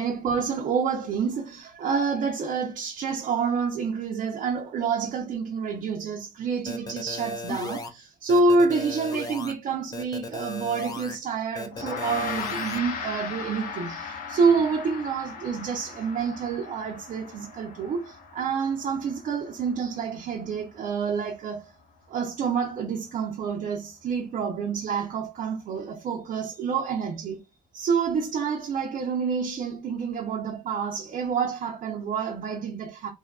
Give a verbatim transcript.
When a person overthinks, uh, that's uh, stress hormones increases and logical thinking reduces, creativity shuts down. So decision making becomes weak, uh, body feels tired, so or even uh, do anything. So overthinking not is just a mental, uh, it's a physical too, and some physical symptoms like headache, uh, like uh, uh, stomach discomfort, uh, sleep problems, lack of comfort, uh, focus, low energy. So this starts like a rumination, thinking about the past, eh, what happened, why, why did that happen?